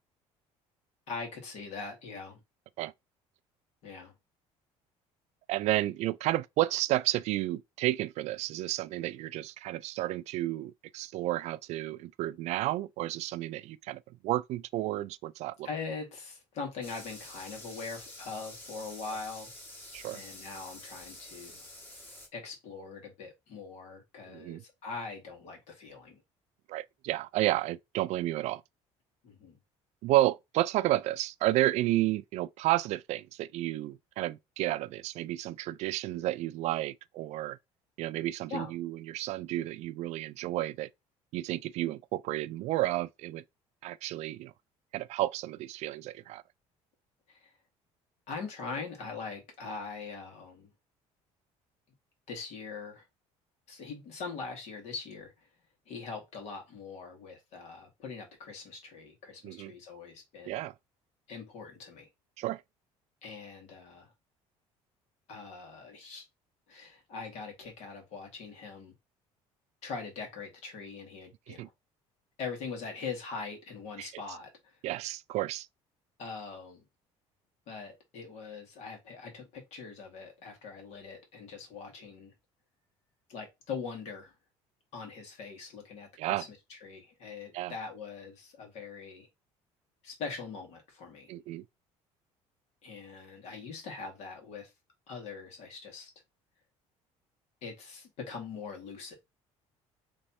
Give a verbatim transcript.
I could see that, yeah. Okay. Yeah. And then, you know, kind of what steps have you taken for this? Is this something that you're just kind of starting to explore how to improve now? Or is this something that you've kind of been working towards? What's that look like? It's something I've been kind of aware of for a while, Sure. and now I'm trying to explore it a bit more Hmm. because I don't like the feeling. Right. Yeah. uh, Yeah. I don't blame you at all. Mhm. Well, let's talk about this. Are there any, you know, positive things that you kind of get out of this? Maybe some traditions that you like, or, you know, maybe something Yeah. you and your son do that you really enjoy that you think if you incorporated more of, it would actually, you know, kind of help some of these feelings that you're having. I'm trying. I like I, um this year s he some last year, this year, he helped a lot more with, uh, putting up the Christmas tree. Christmas Hmm. tree's always been Yeah, important to me, sure. and, uh, uh, he I got a kick out of watching him try to decorate the tree, and he had, you know, everything was at his height in one It's, spot. yes, of course. Um, but it was I have pi I took pictures of it after I lit it and just watching, like, the wonder on his face looking at the Yeah, Christmas tree. It yeah. That was a very special moment for me, Hmm. and I used to have that with others. I s just it's become more lucid.